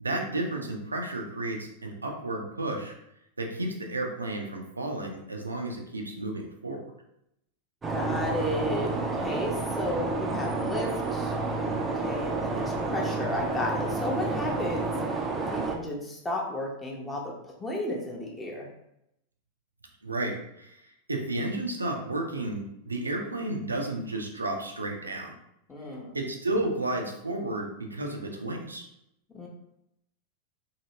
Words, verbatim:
That difference in pressure creates an upward push that keeps the airplane from falling as long as it keeps moving forward. Got it. Okay, so we have lift. Okay, and then there's pressure. I got it. So what happens if the engine stop working while the plane is in the air? Right. If the engine stopped working, the airplane doesn't just drop straight down. Mm, It still glides forward because of its wings. mm.